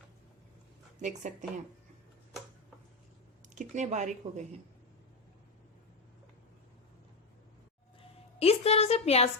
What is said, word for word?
देख सकते हैं आप कितने बारीक हो गए हैं। इस तरह से प्याज